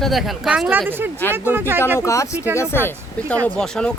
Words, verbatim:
দেখেন বাংলাদেশের যে কোনো জায়গায় কাজ, ঠিক আছে, পিটানো বসানো